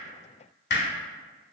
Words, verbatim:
(no speech)